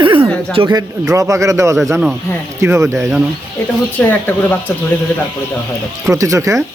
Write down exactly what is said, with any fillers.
চোখের ড্রপ আকারে দেওয়া যায় জানো? হ্যাঁ। কিভাবে দেয় জানো? এটা হচ্ছে একটা করে বাচ্চা ধরে ধরে তারপরে দেওয়া হয় প্রতি চোখে।